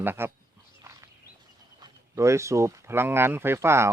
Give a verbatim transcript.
นะครับโดยสูบพลังงานไฟฟ้า